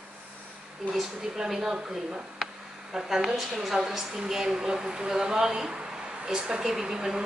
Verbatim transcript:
indiscutiblement el clima. Per tant, doncs, que nosaltres tinguem la cultura de l'oli és perquè vivim en un